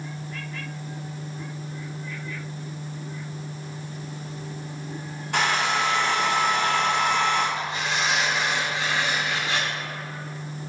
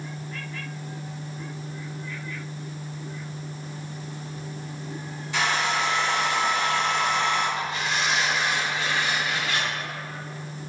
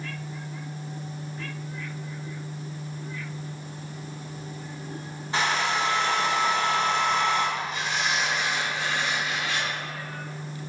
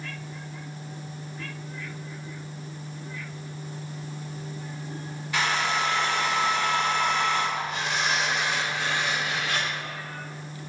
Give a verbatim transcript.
(no speech)